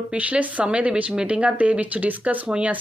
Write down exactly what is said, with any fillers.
ਪਿਛਲੇ ਸਮੇਂ ਦੇ ਵਿੱਚ ਮੀਟਿੰਗਾਂ ਦੇ ਵਿੱਚ ਡਿਸਕਸ ਹੋਈਆਂ